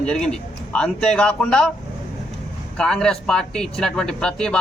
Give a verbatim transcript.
జరిగింది. అంతేకాకుండా కాంగ్రెస్ పార్టీ ఇచ్చినటువంటి ప్రతి